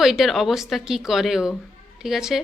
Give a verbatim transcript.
এটার অবস্থা কি করে ও, ঠিক আছে।